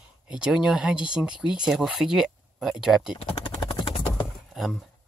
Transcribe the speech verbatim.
Hey Junior, how do you think squeaks? Yeah, we'll figure it. Right, I dropped it. Um,